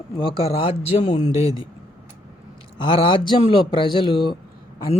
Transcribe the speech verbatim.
ఒక రాజ్యం ఉండేది. ఆ రాజ్యంలో ప్రజలు